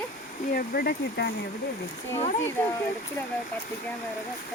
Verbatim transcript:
എവിടെ കിട്ടാൻ എവിടെ കത്തിക്കാൻ വേറെ